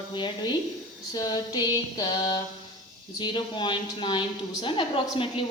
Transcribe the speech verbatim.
what we are doing. So take uh, zero point nine two seven approximately